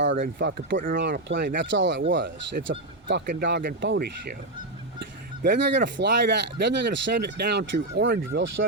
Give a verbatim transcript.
and fucking putting it on a plane. That's all it was. It's a fucking dog and pony show. Then they're gonna fly that. Then they're gonna send it down to Orangeville. So